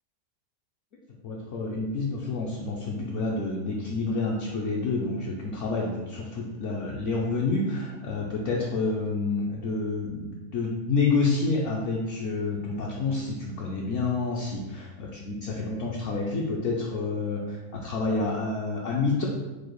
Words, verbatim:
Oui, ça pourrait être, heu, une piste, surtout dans ce dans ce but, voilà, de d'équilibrer un petit peu les deux, donc heu, ton travail, en fait, surtout la les revenus, heu, peut-être, hem, de de négocier avec, heu, ton patron si tu le connais bien, si, heu, tu dis que ça fait longtemps que tu travailles avec lui, peut-être, heu, un travail à à à mi-temps.